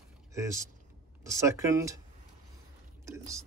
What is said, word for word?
Here's the second. There's